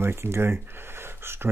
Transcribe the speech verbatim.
They can go straight